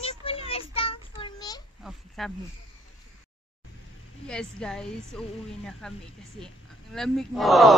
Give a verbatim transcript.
Can you pull this down for me? Okay, come here. Yes guys, uuwi na kami kasi ang lamig na.